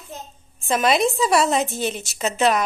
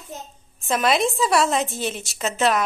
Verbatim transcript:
Сама рисовала, Аделечка? Да.